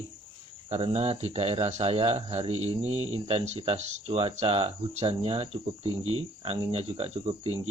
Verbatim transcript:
karena di daerah saya hari ini intensitas cuaca hujannya cukup tinggi, anginnya juga cukup tinggi.